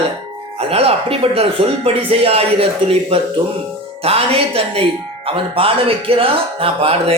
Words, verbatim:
அதனால அப்படிப்பட்ட சொல்படி செய்யாயிர துளிப்பத்தும் தானே தன்னை அவன் பாட வைக்கிறான், நான் பாடுறேன்.